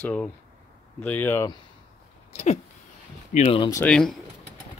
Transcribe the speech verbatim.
So they, uh, you know what I'm saying?